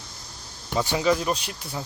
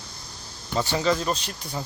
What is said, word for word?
마찬가지로 시트 상태